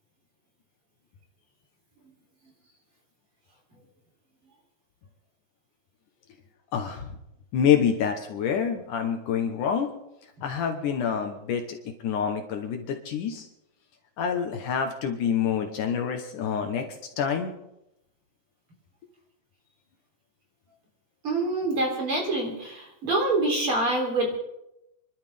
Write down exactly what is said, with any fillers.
Ah, maybe that's where I'm going wrong. I have been a bit economical with the cheese. I'll have to be more generous uh, next time. Mm, definitely. Don't be shy with